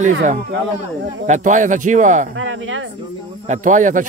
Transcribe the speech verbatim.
Lisa, la toalla está chiva. La toalla está chiva.